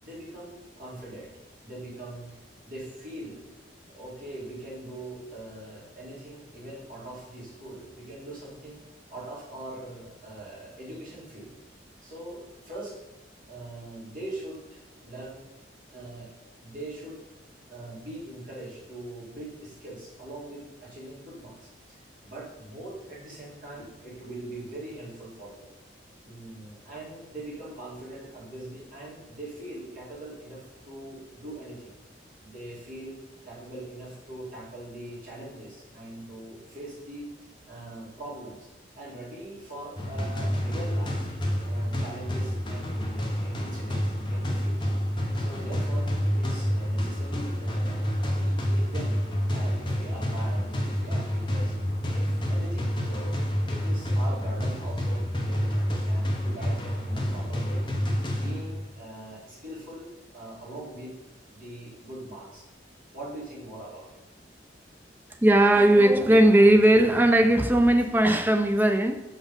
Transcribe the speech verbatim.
they become confident. They become, they feel, okay, we can do uh, anything even out of the school. We can do something out of our uh, education field. So first, uh, they should learn, uh, they should uh, be encouraged to build skills along with achieving good marks. But both at the same time, it will be very helpful for them. Mm, and they become confident, obviously, and they feel capable enough to do anything. They feel capable enough to tackle the challenges and to face the uh, problems and ready for uh, real life uh, challenges and incidents in the future. So therefore, it is necessary uh, if them, uh, if we are parents, if we are teachers, if anything. So it is our burden also to understand to guide them in a proper way, being uh, skillful uh, along with the good marks. What do you think more about it? Yeah, you explained very well, and I get so many points from your end.